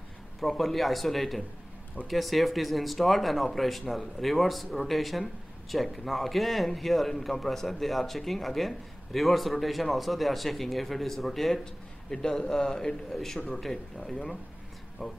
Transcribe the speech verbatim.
properly isolated. Okay, safety is installed and operational. Reverse rotation check. Now again here in compressor they are checking again. Reverse rotation also they are checking. If it is rotate, it does uh, it, it should rotate, uh, you know.